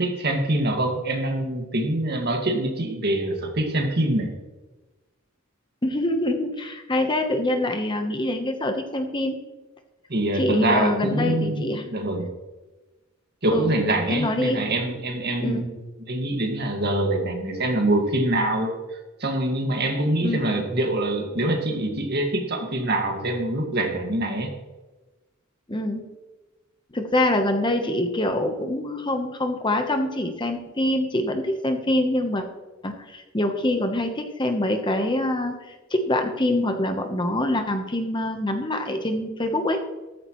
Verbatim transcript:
Thích xem phim nào không? Em đang tính ờ, nói chuyện với chị về sở thích xem phim này. Hay thế, tự nhiên lại à, nghĩ đến cái sở thích xem phim. Thì ờ, thực Chị à, ra gần đây thì cũng chị à, được rồi, kiểu cũng ừ rảnh rảnh em ấy nói nên là đi. em em em Ừ. mới nghĩ đến là giờ rảnh rảnh để xem là ngồi phim nào. Xong rồi nhưng mà em cũng nghĩ xem Ừ. là liệu là nếu là chị thì chị sẽ thích chọn phim nào xem lúc rảnh rảnh như này ấy. Ừ. Thực ra là gần đây chị kiểu cũng không không quá chăm chỉ xem phim, chị vẫn thích xem phim nhưng mà nhiều khi còn hay thích xem mấy cái uh, trích đoạn phim hoặc là bọn nó làm phim ờ, ngắn lại trên Facebook ấy.